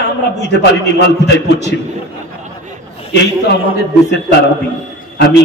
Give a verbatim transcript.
আমরা বুঝতে পারিনি মাল পিটাই পড়ছিল। এই তো আমাদের দেশের তারাবি। আমি